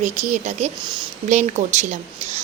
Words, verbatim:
রেখে এটাকে ব্লেন্ড করছিলাম।